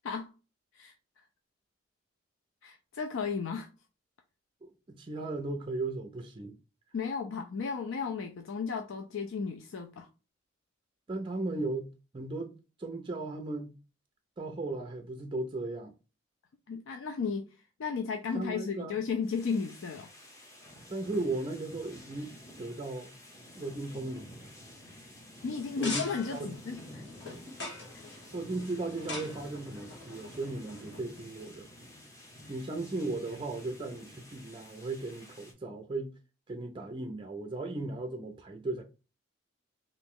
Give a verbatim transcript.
哈，这可以吗？其他人都可以，为什么不行？没有吧？没有没有，每个宗教都接近女色吧？但他们有很多宗教，他们到后来还不是都这样？那那你那你才刚开始你就像那个啊先接近女色哦？但是我那个都已经得到，我已经通灵了，你已经你根本就只是我已经知道接下来会发生什么事了，所以你们不可以听我的。你相信我的话，我就带你去避难，我会给你口罩，我会给你打疫苗，我知道疫苗要怎么排队才